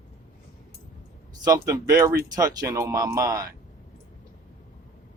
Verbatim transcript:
something very touching on my mind.